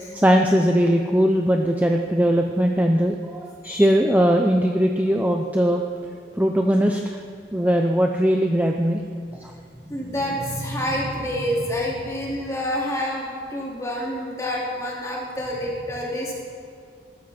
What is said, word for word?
Science is really cool, but the character development and the sheer uh, integrity of the protagonist were what really grabbed me. That's high praise. I will uh, have to bump that one up the lit- uh, list.